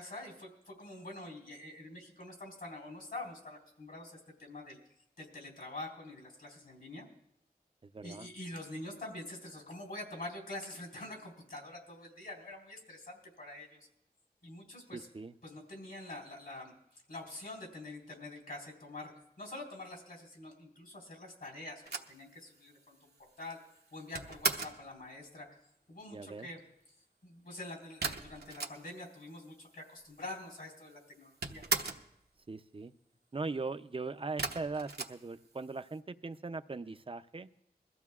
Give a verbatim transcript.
Y fue, fue como un, bueno, y, y en México no estamos tan, o no estábamos tan acostumbrados a este tema del, del teletrabajo ni de las clases en línea. Es verdad. Y, y los niños también se estresaron. ¿Cómo voy a tomar yo clases frente a una computadora todo el día? ¿No? Era muy estresante para ellos. Y muchos pues, sí, sí. pues no tenían la, la, la, la opción de tener internet en casa y tomar, no solo tomar las clases, sino incluso hacer las tareas, porque tenían que subir de pronto un portal o enviar por WhatsApp a la maestra. Hubo mucho que, pues en la, durante la pandemia tuvimos mucho que acostumbrarnos a esto de la tecnología. Sí, sí. No, yo, yo a esta edad, fíjate, cuando la gente piensa en aprendizaje,